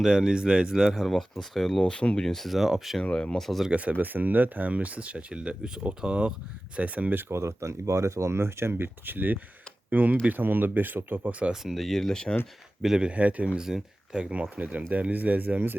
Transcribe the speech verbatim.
Değerli izleyiciler, hər vaxtınız xeyirli olsun. Bugün sizə Abşeron rayon Masazır qəsəbəsində təmirsiz şəkildə üç otaq, səksən beş kvadratdan ibarət olan möhkəm bir tikili, ümumi bir tam onda beş sot torpaq sahəsində yerləşən belə bir həyət evimizin təqdimatını edirəm. Değerli izleyicilerimiz,